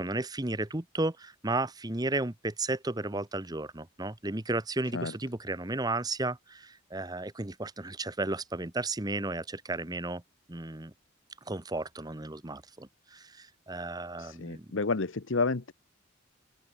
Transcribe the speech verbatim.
Non è finire tutto, ma finire un pezzetto per volta al giorno, no, le micro azioni di questo tipo Certo. creano meno ansia, ehm, e quindi portano il cervello a spaventarsi meno e a cercare meno, mhmm, conforto, no, nello smartphone. Sì. Ehm Beh, guarda effettivamente